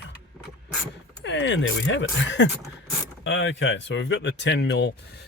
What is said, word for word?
And there we have it. Okay, so we've got the ten mil